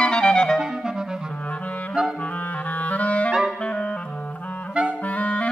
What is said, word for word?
(no speech)